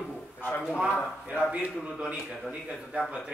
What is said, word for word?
Acum era birtul lui Donică. Donică stătea pe